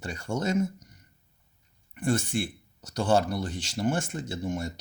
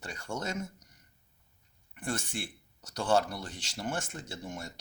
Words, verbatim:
три хвилини. І усі, хто гарно логічно мислить, я думаю,